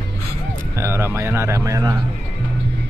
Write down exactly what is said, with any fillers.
Ayo, ramai na, ramai na.